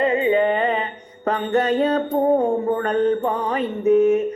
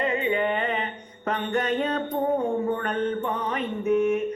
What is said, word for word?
பங்கைய பூங்குழல் பாய்ந்து